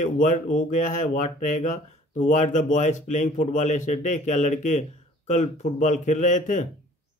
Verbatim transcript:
Word हो गया है व्हाट रहेगा, तो what the boys playing football yesterday, क्या लड़के कल फुटबॉल खेल रहे थे।